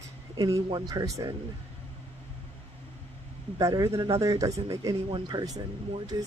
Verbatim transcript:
any one person better than another. It doesn't make any one person more des